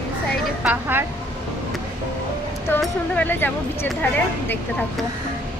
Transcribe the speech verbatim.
সাইডে পাহাড়। তো সন্ধ্যাবেলায় যাবো বিচের ধারে, দেখতে থাকো।